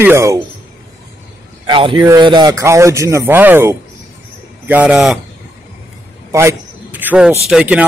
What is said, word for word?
out here at uh, College in Navarro. Got a bike patrol staking out